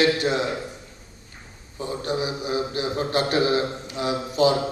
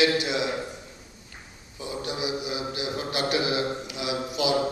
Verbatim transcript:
uh, for, uh, for Doctor Uh, for